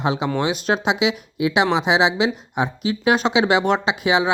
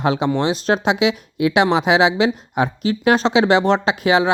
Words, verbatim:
হালকা ময়েশ্চার থাকে, এটা মাথায় রাখবেন। আর কীটনাশকের ব্যবহারটা খেয়াল রাখবেন।